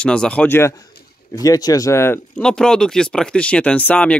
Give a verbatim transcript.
na zachodzie, wiecie, że no produkt jest praktycznie ten sam.